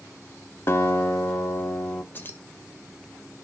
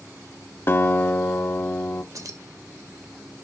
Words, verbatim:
(no speech)